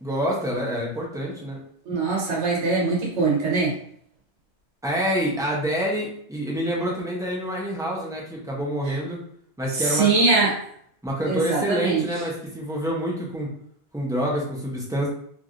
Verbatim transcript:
Gosta, ela é, ela é importante, né? Nossa, a voz dela é muito icônica, né? É, e a Adele, e me lembrou também da Amy Winehouse, né, que acabou morrendo, mas que era uma, Sim, a... uma cantora excelente, né, exatamente. mas que se envolveu muito com, com drogas, com substâncias.